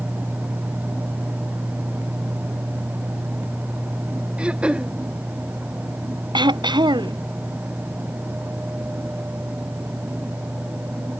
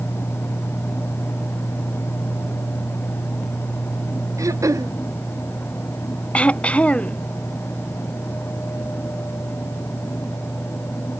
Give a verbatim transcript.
(no speech)